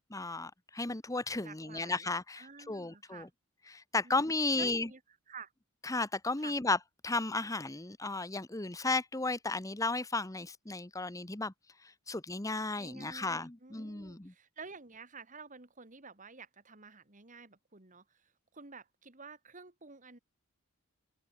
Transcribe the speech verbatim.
อ่า ให้มันทั่วถึง อาเอย่างเงี้ยนย ะคะ อา ถค่ะ ูก ๆ แต่อืม ก็มี แล้วอย่างงี้ ค่ะ ค่ะ แต่ก็คม่ีะ แบบทำอาหาร เอ่อ อย่างอื่นแทรกด้วย แต่อันนี้เล่าให้ฟังใน ส ในกรณีที่แบบสูตรง่าย ๆ อย่างเงงี้ยค่ะ าย ๆ อือืม ม แล้วอย่างเงี้ยค่ะ ถ้าเราเป็นคนที่แบบว่าอยากจะทำอาหารง่าย ๆ แบบคุณเนาะ คุณแบบคิดว่าเครื่องปรุงอัน